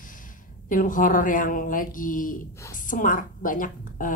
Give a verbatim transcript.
film horor yang lagi semarak banyak uh,